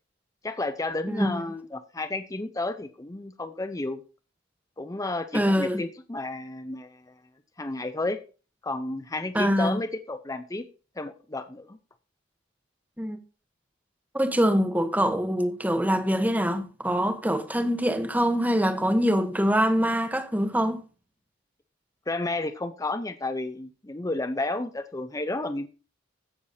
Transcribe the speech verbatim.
Chắc là cho đến, ơ, Ừm. đợt hai tháng chín tới thì cũng không có nhiều, cũng, ơ, chỉ cập nhật tin Ừ. tức mà mà hàng ngày thôi ấy, còn hai tháng chín tới À. mới tiếp tục làm tiếp thêm một đợt nữa. Ừm. Môi trường của cậu, kiểu, làm việc thế nào? Có, kiểu, thân thiện không hay là có nhiều drama các thứ không? Drama thì không có nha, tại vì những người làm báo người ta thường hay rất là nghiêm